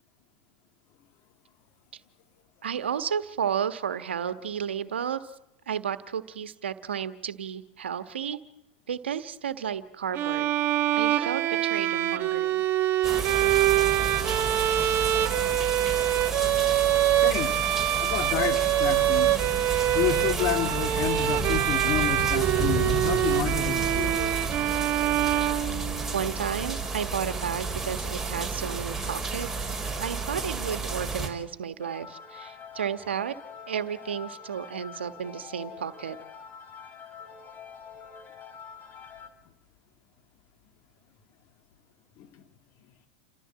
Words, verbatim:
I also fall for healthy labels. I bought cookies that claimed to be healthy. They tasted like cardboard. I felt betrayed and hungry. Same. I got tired of expecting. It was so bland that I ended up eating normal snack anyway. Nothing marketing skills. One time, I bought a bag because it had so many pockets. I thought it would organize my life. Turns out, everything still ends up in the same pocket.